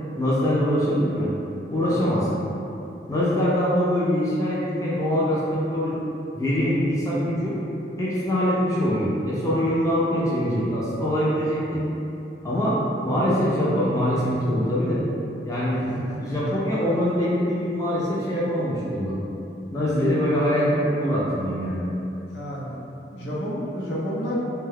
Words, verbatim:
Laz'dan dolaşıldık mı? Uğraşamazsın. Lazilerden hava bilgi işaretleme, doğalgaz kontrol, veri, hesap gücü hepsini halletmiş oluyor. E sonra yılını Avrupa'ya çevirecekti. Aslında olay bitecekti. Ama maalesef Japon, maalesef diyorum tabii de. Yani Japonya onların beklediği gibi maalesef şey yapamamış oldu. Nazileri böyle hayal kırıklığına uğrattı diyeyim yani. Ya Japon Japonlar